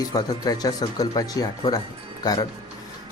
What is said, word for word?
स्वातंत्र्याच्या संकल्पाची आठवण आहे, कारण